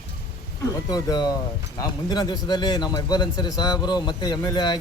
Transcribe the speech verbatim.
ಇವತ್ತು ನಾ ಮುಂದಿನ ದಿವಸದಲ್ಲಿ ನಮ್ಮ ಇಕ್ಬಾಲ್ ಅನ್ಸರಿ ಸಾಹೇಬರು ಮತ್ತೆ ಎಮ್ ಎಲ್ ಎ